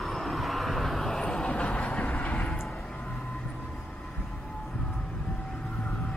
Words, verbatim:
(no speech)